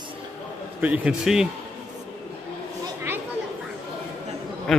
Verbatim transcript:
But you can see